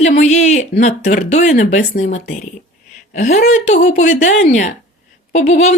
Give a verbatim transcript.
для моєї надтвердої небесної матерії. Герой того оповідання побував